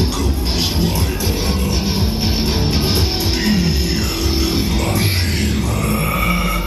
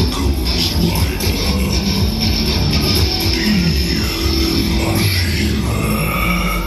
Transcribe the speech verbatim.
(no speech)